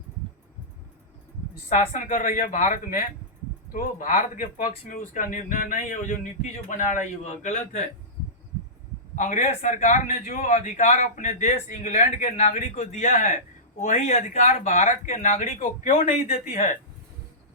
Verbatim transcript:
शासन कर रही है भारत में, तो भारत के पक्ष में उसका निर्णय नहीं है। वो जो नीति जो बना रही है वह गलत है। अंग्रेज सरकार ने जो अधिकार अपने देश इंग्लैंड के नागरिक को दिया है, वही अधिकार भारत के नागरिक को क्यों नहीं देती है?